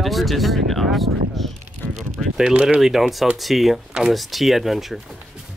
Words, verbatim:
This distant ostrich. They literally don't sell tea on this tea adventure.